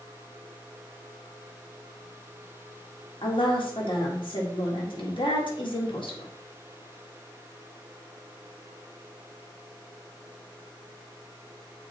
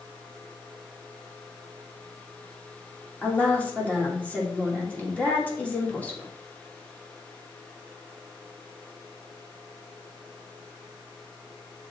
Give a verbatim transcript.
"Alas, madame," said Blondin, "that is impossible."